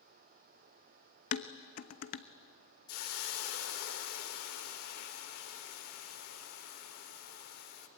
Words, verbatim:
(no speech)